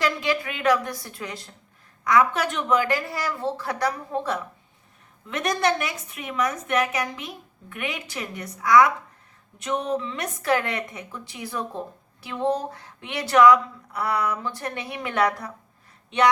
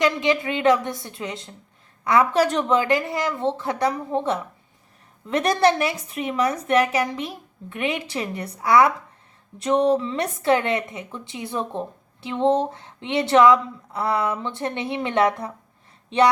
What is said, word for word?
Can get rid of this situation. आपका जो burden है वो ख़त्म होगा. With in the next three months there can be great changes. आप जो मिस कर रहे थे कुछ चीज़ों को कि वो ये जॉब मुझे नहीं मिला था,